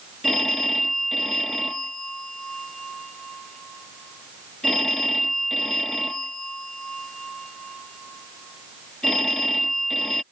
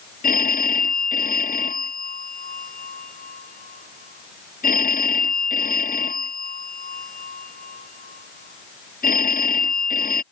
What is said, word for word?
(no speech)